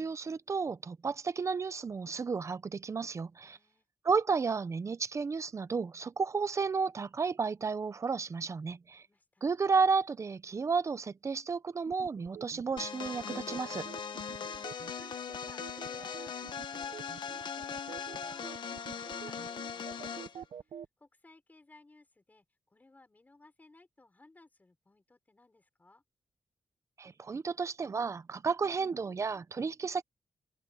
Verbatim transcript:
用すると、突発的なニュースもすぐ把握できますよ。ロイターや エヌエイチケー ニュースなど、速報性の高い媒体をフォローしましょうね。Google アラートでキーワードを設定しておくのも見落とし防止に役立ちます。国際経済ニュースでこれは見逃せないと判断するポイントって何ですか？えポイントとしては、価格変動や取引先